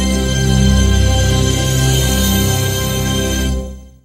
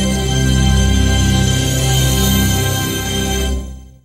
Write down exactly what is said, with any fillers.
(no speech)